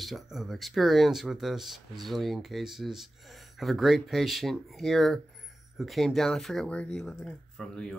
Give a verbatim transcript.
of experience with this, a zillion cases. I have a great patient here who came down. I forget, where do you live again? From New York.